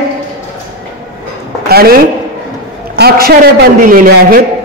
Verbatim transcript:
आणि अक्षरे पण दिलेली आहेत.